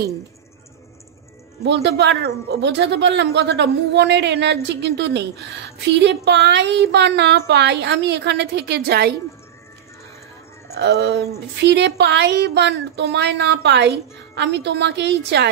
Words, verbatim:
বলতে পার বোঝাতে পারলাম কথাটা, মুভ অনের এনার্জি কিন্তু নেই। ফিরে পাই বা না পাই, আমি এখানে থেকে যাই, ফিরে পাই বা তোমায় না পাই, আমি তোমাকেই চাই।